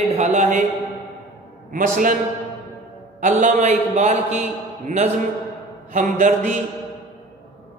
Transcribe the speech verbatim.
ढाला है। मसलन अल्लामा इकबाल की नज़्म हमदर्दी